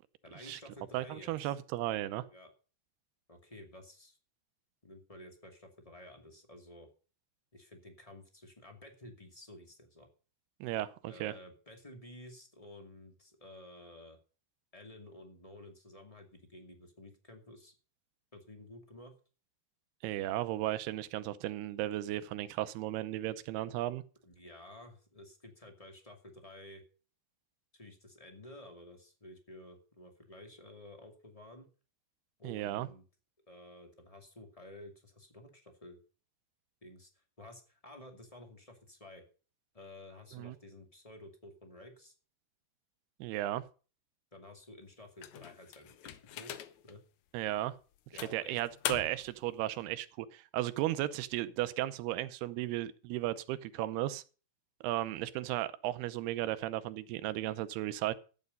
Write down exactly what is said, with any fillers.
Dann eigentlich Ich Staffel glaube, dann drei kommt schon jetzt. Staffel drei, ne? Ja. Okay, was nimmt man jetzt bei Staffel drei alles? Also, ich finde den Kampf zwischen. Ah, Battle Beast, so hieß der so. Ja, okay. Äh, Battle Beast und äh, Alan und Nolan zusammen, halt, wie die gegen die Meteoriten kämpfen, ist übertrieben gut gemacht. Ja, wobei ich den nicht ganz auf den Level sehe von den krassen Momenten, die wir jetzt genannt haben. Ja, es gibt halt bei Staffel drei natürlich das Ende, aber das will ich mir nur für gleich äh, aufbewahren. Und, ja. Äh, dann hast du halt, was hast du noch in Staffel? Dings. Du hast, aber das war noch in Staffel zwei. Äh, hast du mhm. noch diesen Pseudo-Tod von Rex? Ja. Dann hast du in Staffel drei halt seinen Tod, ne? Ja. Okay, ja. Der, ja, der echte Tod war schon echt cool. Also grundsätzlich die, das Ganze, wo Angstrom lieber zurückgekommen ist, ähm, ich bin zwar auch nicht so mega der Fan davon, die Gegner die ganze Zeit zu recyceln,